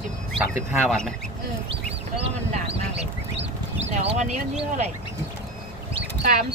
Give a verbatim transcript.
สามสิบห้าวันไหมเออแล้วมันนานมากเลยแล้ววันนี้วันที่เท่าไหร่สาม